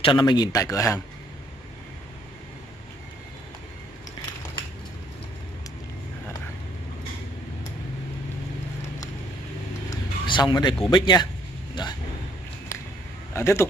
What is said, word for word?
một trăm năm mươi nghìn tại cửa hàng. Xong vấn đề củ bích nhé. Rồi. À, tiếp tục